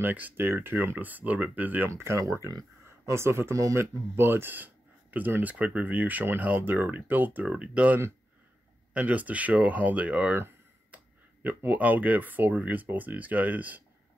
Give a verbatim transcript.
Next day or two, I'm just a little bit busy. I'm kind of working on stuff at the moment, but just doing this quick review showing how they're already built, they're already done, and just to show how they are. Yep, well, I'll get full reviews of both of these guys